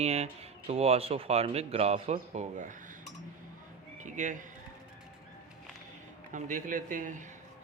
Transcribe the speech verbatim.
है तो वो आइसोफॉर्मिक ग्राफ होगा। ठीक है, हम देख लेते हैं।